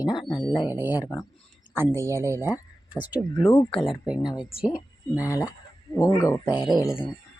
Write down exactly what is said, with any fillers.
ஏன்னா நல்ல இலையாக இருக்கணும். அந்த இலையில் ஃபஸ்ட்டு ப்ளூ கலர் பெண்ணை வச்சு மேலே உங்கள் பேரை எழுதுங்க.